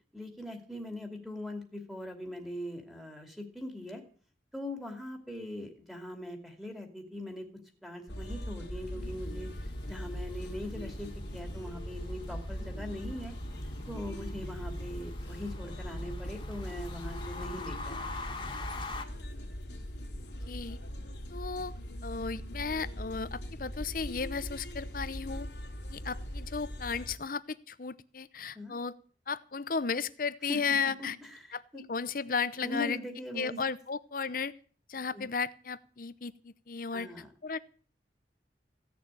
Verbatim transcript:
लेकिन एक्चुअली मैंने अभी टू मंथ बिफोर अभी मैंने अ, शिफ्टिंग की है। तो वहाँ पे जहाँ मैं पहले रहती थी मैंने कुछ प्लांट्स वहीं छोड़ दिए क्योंकि मुझे जहाँ मैंने नई जगह शिफ्ट किया है तो वहाँ पे इतनी प्रॉपर जगह नहीं है। तो मुझे वहाँ पे वहीं छोड़कर आने पड़े तो मैं वहाँ से नहीं लेकर आई। ओके। तो अ, मैं अ, आपकी बातों से ये महसूस कर पा रही हूँ कि आपके जो प्लांट्स वहाँ पे छूट के हाँ। अ, आप उनको मिस करती हैं कि आपने कौन से प्लांट लगा नहीं रखे देखिए थे मिस और वो कॉर्नर जहाँ पे बैठ के आप टी पीती थी और हाँ। थोड़ा